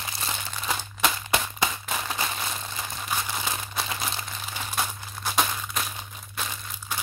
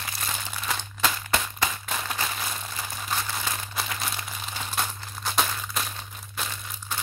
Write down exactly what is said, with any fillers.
(no speech)